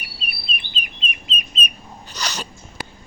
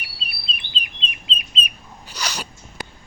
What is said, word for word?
(no speech)